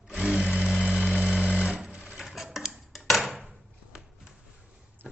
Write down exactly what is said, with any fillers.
(no speech)